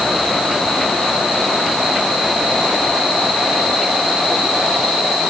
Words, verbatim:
(no speech)